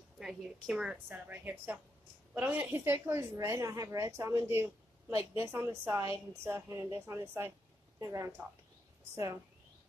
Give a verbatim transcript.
right here, camera setup right here. So what I'm gonna, his favorite color is red, and I have red, so I'm gonna do like this on the side and stuff, and then this on this side, and right on top. So